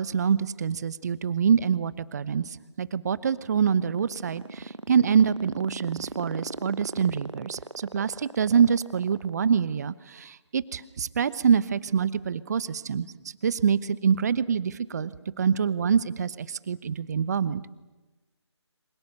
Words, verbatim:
long distances due to wind and water currents. Like a bottle thrown on the roadside can end up in oceans, forests, or distant rivers. So, plastic doesn't just pollute one area, it spreads and affects multiple ecosystems. So, this makes it incredibly difficult to control once it has escaped into the environment.